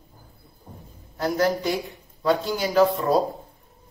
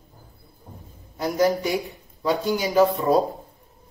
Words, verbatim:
and then take working end of rope